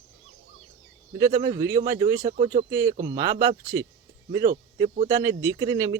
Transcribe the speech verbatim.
મિત્રો તમે વિડીયોમાં જોઈ શકો છો કે એક મા બાપ છે મિત્રો તે પોતાની દીકરીને